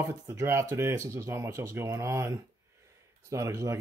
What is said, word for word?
It's the draft today since there's not much else going on. It's not exactly